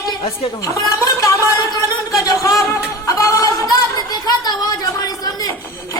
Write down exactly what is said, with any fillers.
हमारा मुल्क हमारे कानून का जो ख्वाब अब आवाज़ देखा था आज हमारे सामने